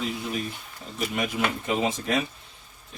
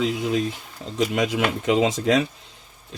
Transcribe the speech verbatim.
Usually a good measurement because once again,